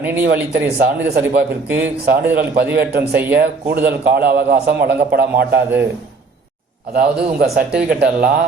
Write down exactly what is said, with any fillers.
கணினி வழித்தறி சான்றிதழ் சரிபார்ப்பிற்கு சான்றிதழ்கள் பதிவேற்றம் செய்ய கூடுதல் கால அவகாசம் வழங்கப்பட மாட்டாது. அதாவது உங்கள் சர்டிஃபிகேட் எல்லாம்